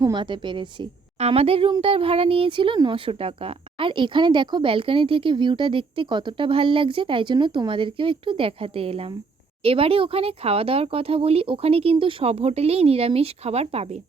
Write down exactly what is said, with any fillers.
ঘুমাতে পেরেছি। আমাদের রুমটার ভাড়া নিয়েছিল নশো টাকা। আর এখানে দেখো ব্যালকনি থেকে ভিউটা দেখতে কতটা ভাল লাগছে, তাই জন্য তোমাদেরকেও একটু দেখাতে এলাম। এবারে ওখানে খাওয়া দাওয়ার কথা বলি। ওখানে কিন্তু সব হোটেলেই নিরামিষ খাবার পাবে।